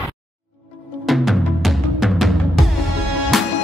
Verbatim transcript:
(no speech)